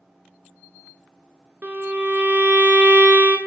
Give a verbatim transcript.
(no speech)